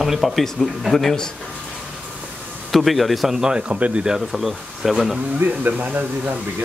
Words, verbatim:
How many puppies? Good, good news. Too big, uh, this one, not compared to the other fellow. Seven. Uh. The mother, this one bigger.